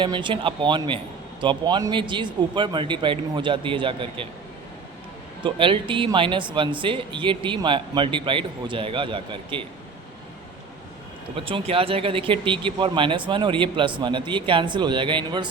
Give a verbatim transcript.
Dimension upon में है तो अपॉन में चीज़ ऊपर मल्टीप्लाइड में हो जाती है जा करके, तो एल टी माइनस वन से ये टी मल्टीप्लाइड हो जाएगा जा करके। तो बच्चों क्या आ जाएगा, देखिए टी की पावर माइनस वन और ये प्लस वन है तो ये कैंसिल हो जाएगा, इन्वर्स